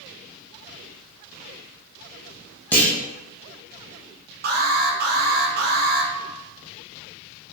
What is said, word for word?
(no speech)